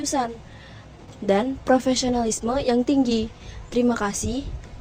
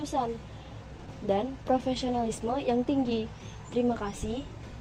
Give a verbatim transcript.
dan profesionalisme yang tinggi. Terima kasih.